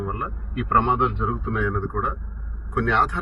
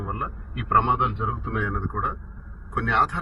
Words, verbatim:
వల్ల ఈ ప్రమాదాలు జరుగుతున్నాయి అన్నది కూడా కొన్ని ఆధారాలు